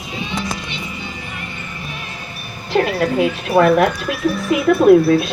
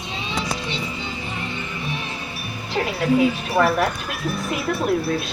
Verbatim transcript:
Turning the page to our left, we can see the Blue Roof